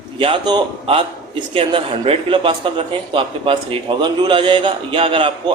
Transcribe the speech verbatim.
या तो आप इसके अंदर हंड्रेड किलो पास्कल रखें तो आपके पास थ्री थाउजेंड जूल आ जाएगा, या अगर आपको